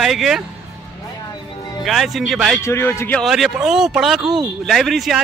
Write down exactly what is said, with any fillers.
guys इनकी bike चोरी हो चुकी है और ये ओ पड़ाकू लाइब्रेरी से